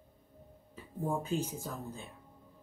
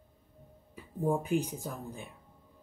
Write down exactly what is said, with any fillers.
more pieces on there.